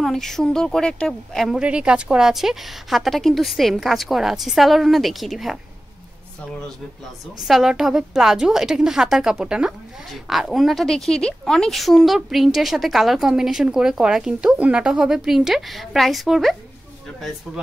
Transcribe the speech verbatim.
অনেক সুন্দর করে একটা এমব্রয়ডারি কাজ করা আছে, হাতাটা কিন্তু সেম কাজ করা আছে। সালোয়ারটা দেখিয়ে দিই ভাই। সালোয়ার আসবে প্লাজো, সালোয়ারটা হবে প্লাজো, এটা কিন্তু হাতার কাপড়টা না। আর ওন্নাটা দেখিয়ে দিই, অনেক সুন্দর প্রিন্টের সাথে কালার কম্বিনেশন করে করা, কিন্তু ওন্নাটা হবে প্রিন্টের। প্রাইস পড়বে